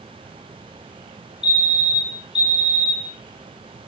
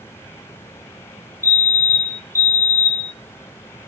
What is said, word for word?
(no speech)